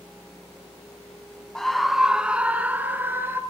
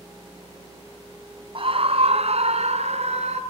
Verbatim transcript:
(no speech)